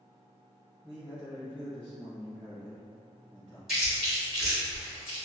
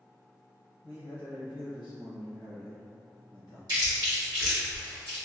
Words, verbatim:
We had a review this morning early. Então.